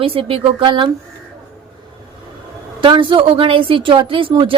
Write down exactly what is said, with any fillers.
વિશે પીકો કલમ ત્રણસો ઓગણએસી ચોત્રીસ મુજબ